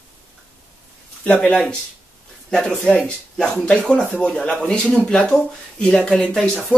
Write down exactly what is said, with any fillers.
La peláis, la troceáis, la juntáis con la cebolla, la ponéis en un plato y la calentáis a fuego